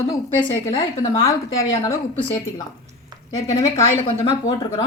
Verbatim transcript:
வந்து உப்பே சேர்க்கல. இப்போ இந்த மாவுக்கு தேவையான அளவு உப்பு சேர்த்திக்கலாம். ஏற்கனவே காயில் கொஞ்சமாக போட்டிருக்கிறோம்.